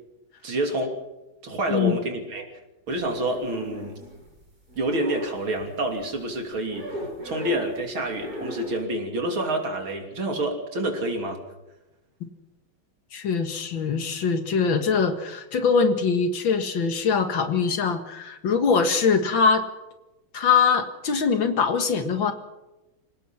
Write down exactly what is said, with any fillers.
直接冲，坏了我们给你赔。我就想说，嗯，有点点考量，到底是不是可以充电跟下雨同时兼并？有的时候还要打雷，就想说，真的可以吗？确实是这这这个问题，确实需要考虑一下。如果是他他就是你们保险的话。